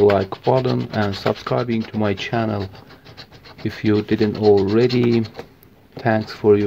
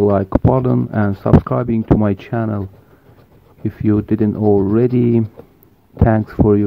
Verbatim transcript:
like button and subscribing to my channel if you didn't already. Thanks for your